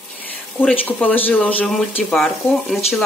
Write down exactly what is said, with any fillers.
Курочку положила уже в мультиварку, начала